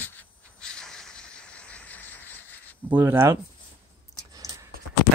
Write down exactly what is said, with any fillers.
Blew it out.